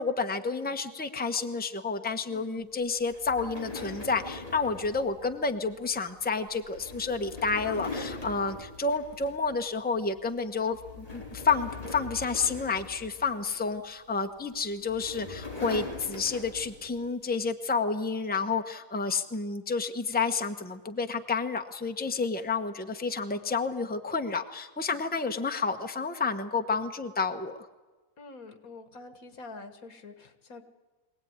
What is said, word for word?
我本来都应该是最开心的时候，但是由于这些噪音的存在，让我觉得我根本就不想在这个宿舍里待了。呃，周周末的时候也根本就放放不下心来去放松，呃，一直就是会仔细的去听这些噪音，然后呃嗯，就是一直在想怎么不被它干扰，所以这些也让我觉得非常的焦虑和困扰。我想看看有什么好的方法能够帮助到我。嗯，我刚刚听下来确实像